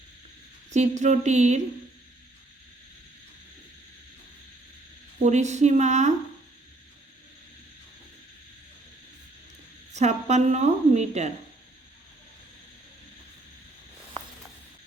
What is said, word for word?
চিত্রটির পরিসীমা ছাপ্পান্ন মিটার।